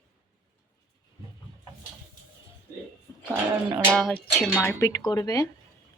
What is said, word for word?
কারণ ওরা হচ্ছে মারপিট করবে।